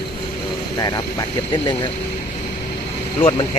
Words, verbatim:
ได้รับบาดเจ็บนิดนึงครับลวดมันแข็ง